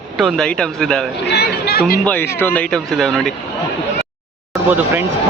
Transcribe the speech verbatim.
ಇಷ್ಟೊಂದು ಐಟಮ್ಸ್ ಇದ್ದಾವೆ, ತುಂಬ ಇಷ್ಟೊಂದು ಐಟಮ್ಸ್ ಇದ್ದಾವೆ ನೋಡಿ. ನೋಡ್ಬೋದು ಫ್ರೆಂಡ್ಸ್,